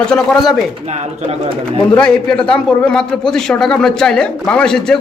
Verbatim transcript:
আলোচনা করা যাবে না, আলোচনা করা যাবে না বন্ধুরা। এই পেয়ারটার দাম পড়বে মাত্র পঁচিশশো টাকা। আপনার চাইলে বাংলাদেশের যে